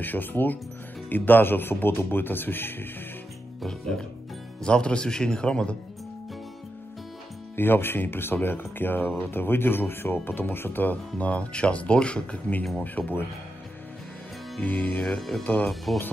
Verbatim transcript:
еще служб, и даже в субботу будет освящение. Завтра освящение храма, да? Я вообще не представляю, как я это выдержу все, потому что это на час дольше, как минимум, все будет. И это просто